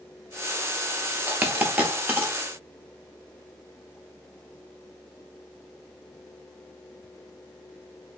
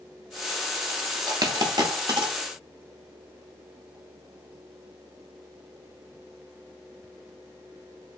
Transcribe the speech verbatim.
(no speech)